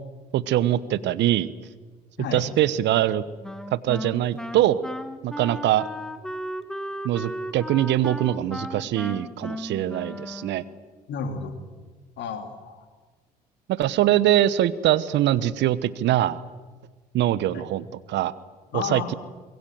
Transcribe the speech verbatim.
土地を持ってたり、そういったスペースがある方じゃないと、なかなかむず逆に原木の方が難しいかもしれないですね。なるほど。あなんかそれでそういったそんな実用的な農業の本とかを最近